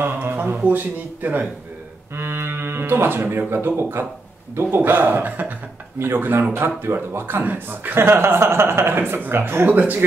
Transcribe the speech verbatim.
観光しに行ってないので、能登町の魅力がどこかどこが魅力なのかって言われたら分かんないです。そっか。友達が